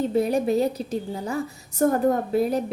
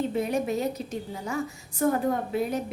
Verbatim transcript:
ಈ ಬೇಳೆ ಬೇಯಕ್ಕಿಟ್ಟಿದ್ನಲ್ಲ, ಸೊ ಅದು ಆ ಬೇಳೆ